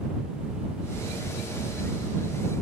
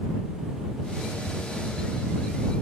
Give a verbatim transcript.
(no speech)